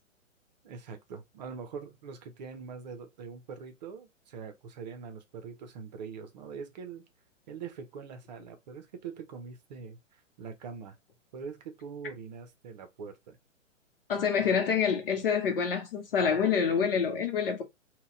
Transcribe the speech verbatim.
Exacto. A lo mejor los que tienen más de, do- de un perrito se acusarían a los perritos entre ellos, ¿no? De, es que él, él defecó en la sala, pero es que tú te comiste la cama, pero es que tú orinaste en la puerta. O sea, imagínate que él, él se defecó en la sala, huélelo, huélelo, él huele poco.